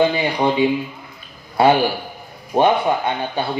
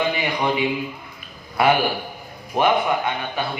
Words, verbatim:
Khodim hal wafa ana tahwi